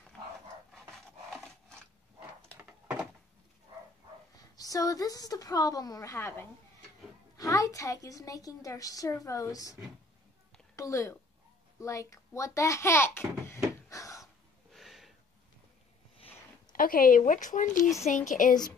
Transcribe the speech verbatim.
So this is the problem we're having. Hi-Tech is making their servos blue. Like, what the heck? Okay, which one do you think is